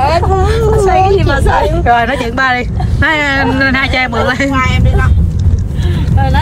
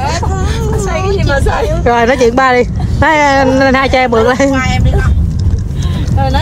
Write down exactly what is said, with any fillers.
Rồi nói chuyện ba đi. Nói hai cha em mượn lên. Ngoài em đi con.